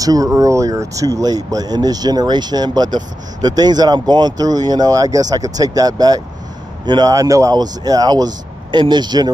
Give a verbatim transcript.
too early or too late, but in this generation, but the the things that I'm going through, you know, I guess I could take that back. You know, I know I was I was in this generation.